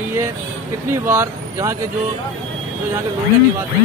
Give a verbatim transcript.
ये कितनी बार यहाँ के जो जो यहाँ के लोग हैं